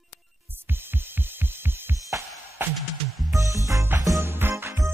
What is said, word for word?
(no speech)